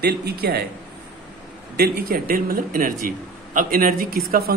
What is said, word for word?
Del E क्या है? Del E क्या है? डेल मतलब एनर्जी। अब एनर्जी किसका फंक्शन